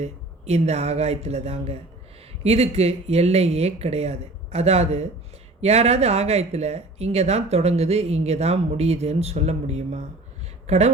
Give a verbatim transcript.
இந்த ஆகாயத்தில் தாங்க. இதுக்கு எல்லையே கிடையாது. அதாவது யாராவது ஆகாயத்தில் இங்கே தான் தொடங்குது இங்கே தான் முடியுதுன்னு சொல்ல முடியுமா? கடவுள்